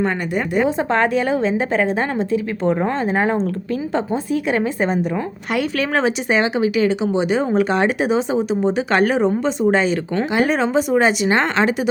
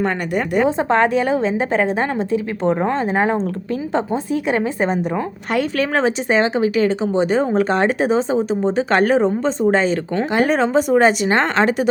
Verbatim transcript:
ஆனது. தோசை பாதி அளவு வெந்த பிறகுதான் நம்ம திருப்பி போடுறோம். அதனால உங்களுக்கு பின்பக்கம் சீக்கிரமே செவந்துரும். ஹை ஃப்ளேம்ல வச்சு செவக்க விட்டு எடுக்கும் போது உங்களுக்கு அடுத்த தோசை ஊற்றும் போது கல் ரொம்ப சூடாயிருக்கும். கல் ரொம்ப சூடாச்சுன்னா அடுத்த